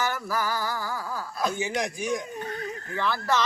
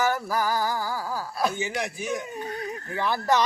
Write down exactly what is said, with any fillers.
என்னாச்சு நீங்க அந்த